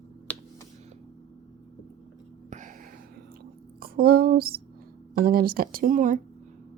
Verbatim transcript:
Close. I think I just got two more.